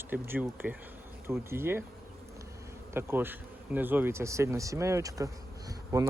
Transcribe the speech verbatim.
Бджілки тут є. Також низові це сильна сімейочка. Вона